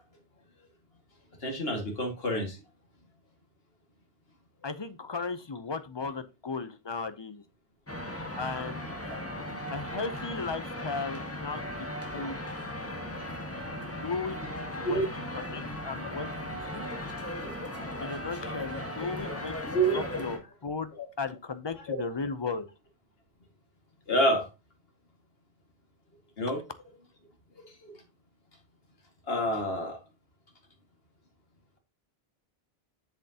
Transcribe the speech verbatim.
Attention has become currency. I think currency worth more than gold nowadays, and a healthy lifestyle now includes knowing what to protect and what to destroy. In a nutshell, knowing when to drop your phone and connect to the real world. Yeah, you know, uh,